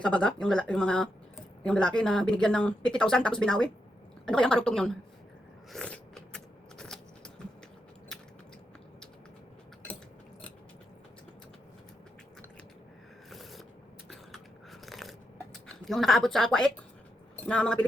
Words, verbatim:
Kabaga, yung, lala, yung mga yung lalaki na binigyan ng fifty thousand tapos binawi. Ano kayang karugtong yun? Yung nakaabot sa Aqua eight na mga Pilipino